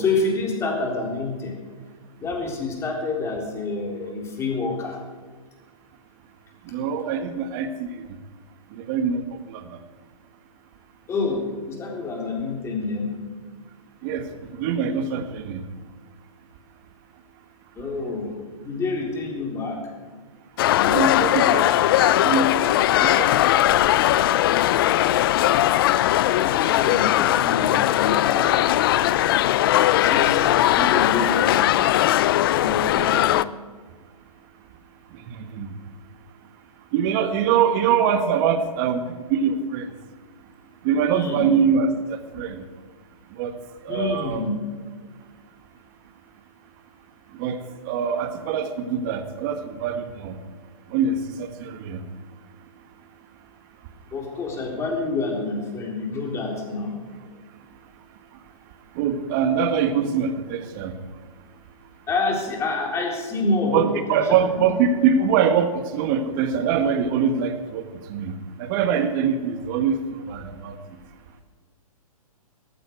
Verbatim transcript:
So if you didn't start as an intern, that means you started as a, a free worker. No, I did my I T in a very more popular bank. Oh, you started as an intern then. Yes, during my industrial training. Oh, did they retain you back? You may not, you know, you know one thing about um, being your friends. They might not value you as their friend, but um, but uh, I think others could do that. Others could value more when they see something real. Of course, I value you as my friend. You know that now. Oh, and that's why you go see my protection. I see. I, I see more. But, but, but, but pe- people who I work with know my potential. That's why they always like to work with me. Like whenever I do anything, they always feel bad about it.